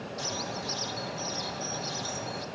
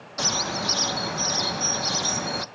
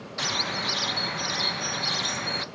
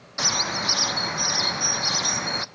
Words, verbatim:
(no speech)